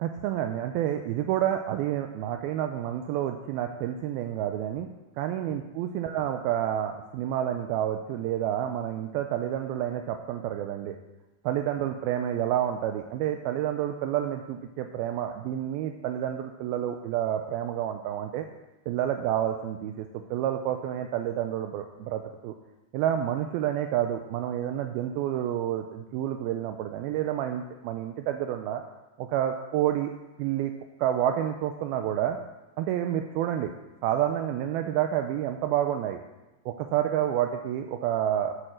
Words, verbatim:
ఖచ్చితంగా అండి. అంటే ఇది కూడా అది నాకై నాకు మనసులో వచ్చి నాకు తెలిసిందేం గాదు గానీ, కానీ నేను చూసిన ఒక సినిమాలని కావచ్చు, లేదా మన ఇంట్లో తల్లిదండ్రులైనా చెప్తుంటారు గదండీ! తల్లిదండ్రుల ప్రేమ ఎలా ఉంటది? అంటే తల్లిదండ్రులు పిల్లల మీద చూపిచ్చే ప్రేమ, దీన్ని తల్లిదండ్రులు, పిల్లలు ఇలా ప్రేమగా ఉంటాం. అంటే పిల్లలకు గావాల్సింది తీసిస్తూ, పిల్లల కోసమే తల్లిదండ్రులు బ్ర బ్రతుకుతూ, ఇలా మనుషులనే కాదు, మనం ఏదన్నా జంతువులు జూలకు వెళ్ళినప్పుడు గానీ, లేదా మన ఇంటి మన ఇంటి దగ్గరున్న ఒక కోడి, పిల్లి, కుక్క వాటిని చూస్తున్నా గూడా అంటే మీరు చూడండి సాధారణంగా నిన్నటి దాకా అవి ఎంత బాగున్నాయి. ఒక్కసారిగా వాటికి ఒక